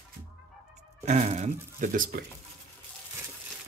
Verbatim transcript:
and the display.